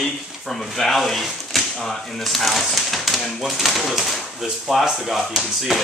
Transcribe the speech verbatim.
from a valley uh, in this house, and once we pull this, this plastic off, you can see it.